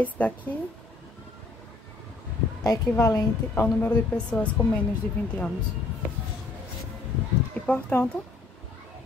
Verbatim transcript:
Esse daqui é equivalente ao número de pessoas com menos de vinte anos. E, portanto,